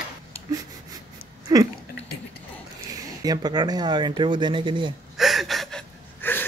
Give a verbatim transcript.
Activity ये पकड़े हैं इंटरव्यू देने के लिए।